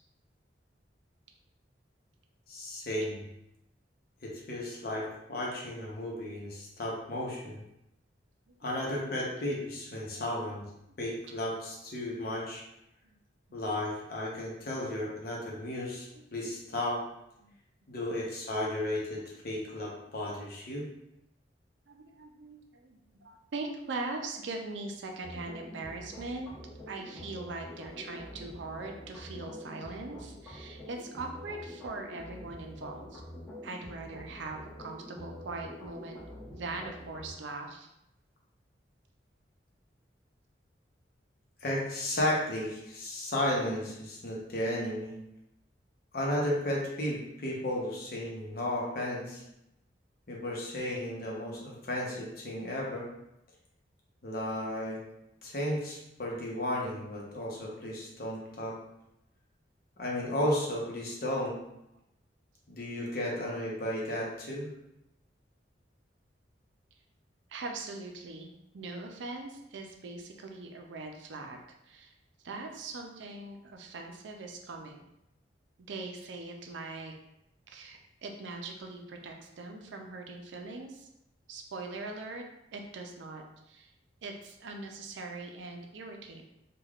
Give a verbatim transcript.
Same. It feels like watching a movie in stop motion. Another pet peeve is when someone fake laughs too much. Like, I can tell you're another muse, please stop. Do exaggerated fake laugh bothers you? Fake laughs give me secondhand embarrassment. I feel like they're trying too hard to feel silence. It's awkward for everyone involved. I'd rather have a comfortable, quiet moment than a forced laugh. Exactly. Silence is not the enemy. Another pet peeve people saying no offense before saying the most offensive thing ever. Like, thanks for the warning, but also please don't talk. I mean, also please don't. Do you get annoyed by that too? Absolutely. No offense is basically a red flag. That's something offensive is coming. They say it like it magically protects them from hurting feelings. Spoiler alert, it does not. It's unnecessary and irritating.